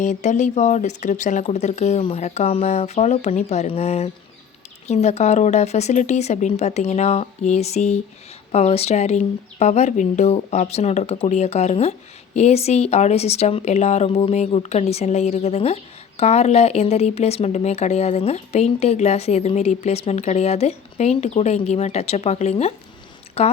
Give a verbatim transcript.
தெளிவாக டிஸ்கிரிப்ஷனில் கொடுத்துருக்கு, மறக்காமல் ஃபாலோ பண்ணி பாருங்கள். இந்த காரோட ஃபெசிலிட்டிஸ் அப்படின்னு பார்த்தீங்கன்னா AC, power steering, power window ஆப்ஷனோடு இருக்கக்கூடிய காருங்க. ஏசி, ஆடியோ சிஸ்டம் எல்லாம் ரொம்பவுமே குட் கண்டிஷனில் இருக்குதுங்க. காரில் எந்த ரீப்ளேஸ்மெண்ட்டுமே கிடையாதுங்க. பெயிண்ட்டு, கிளாஸ் எதுவுமே ரீப்ளேஸ்மெண்ட் கிடையாது. பெயிண்ட்டு கூட எங்கேயுமே டச்சப் ஆகலைங்க.